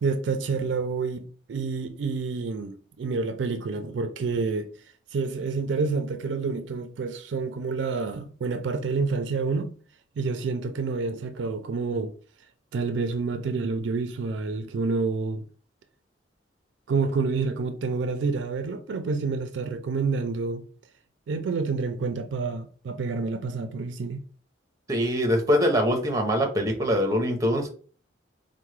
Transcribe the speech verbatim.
de esta charla voy y, y, y miro la película, porque sí es, es interesante que los Looney Tunes pues son como la buena parte de la infancia de uno, y yo siento que no habían sacado como tal vez un material audiovisual que uno, como que uno dijera, como tengo ganas de ir a verlo, pero pues si me la estás recomendando, eh, pues lo tendré en cuenta para pegarme la pasada por el cine. Sí, después de la última mala película de Looney Tunes,